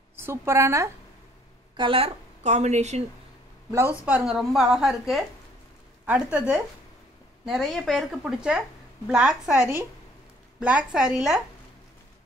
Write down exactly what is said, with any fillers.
சூப்பரான colour combination. Blouse பாருங்கள் ரொம்ப அழகாக இருக்குது. அடுத்தது நிறைய பேருக்கு பிடிச்ச பிளாக் சாரீ. பிளாக் சாரியில்